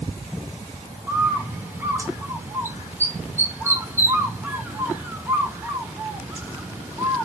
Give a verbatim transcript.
(no speech)